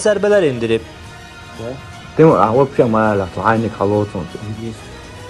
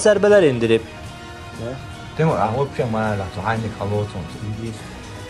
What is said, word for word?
zərbələr endirib. Demir, o piyamaya la, to aynı xalı olsun.